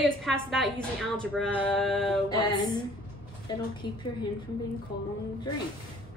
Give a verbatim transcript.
It's past that using algebra. What's... And it'll keep your hand from being cold on the drink.